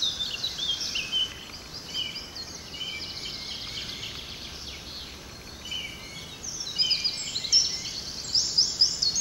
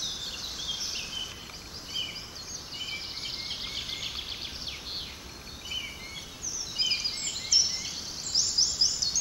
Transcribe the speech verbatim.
(no speech)